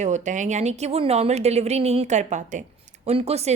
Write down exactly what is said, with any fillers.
होता है, यानी कि वो नॉर्मल डिलीवरी नहीं कर पाते, उनको